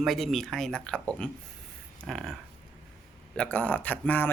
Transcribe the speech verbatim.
ไม่ได้มีให้นะครับผมอ่าแล้วก็ถัดมา